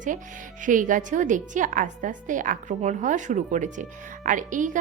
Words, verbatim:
সেই গাছেও দেখছি আস্তে আস্তে আক্রমণ হওয়া শুরু করেছে। আর এই